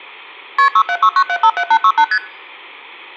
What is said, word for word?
(no speech)